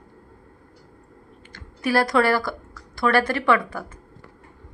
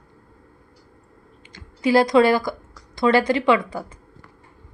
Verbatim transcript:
तिला थोड्या थोड्या तरी पडतात.